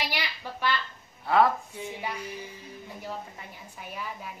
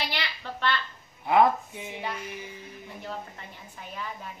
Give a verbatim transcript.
Tanya Bapak Oke. sudah menjawab pertanyaan saya dan